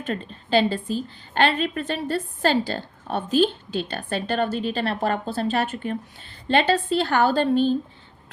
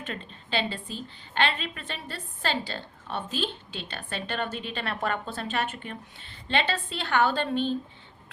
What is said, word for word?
tendency and represent this center of the data. Center of the data मैं ऊपर आपको समझा चुकी हूँ. Let us see how the mean